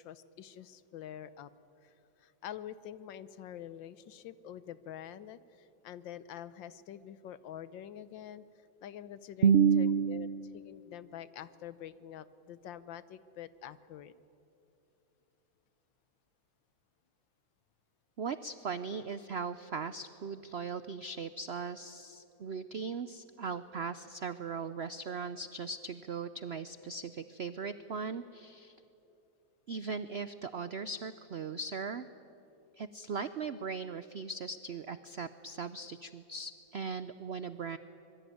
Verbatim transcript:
trust issues flare up. I'll rethink my entire relationship with the brand and then I'll hesitate before ordering again. Like I'm considering ta- uh, taking them back after breaking up. The dramatic but accurate. What's funny is how fast food loyalty shapes us routines. I'll pass several restaurants just to go to my specific favorite one, even if the others are closer. It's like my brain refuses to accept substitutes. And when a brand